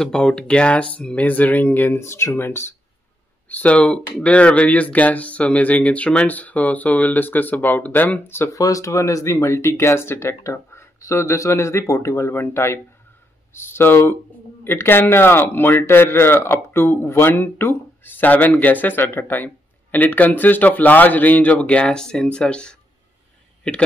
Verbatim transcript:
about gas measuring instruments. So there are various gas uh, measuring instruments, so, so we'll discuss about them. So first one is the multi-gas detector. So this one is the portable one type. So it can uh, monitor uh, up to one to seven gases at a time, and it consists of large range of gas sensors.